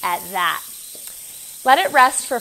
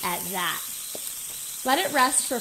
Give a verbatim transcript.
at that. Let it rest for